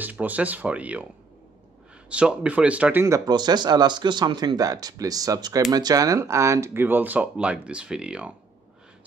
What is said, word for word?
process for you. So before starting the process, I'll ask you something, that please subscribe my channel and give also like this video.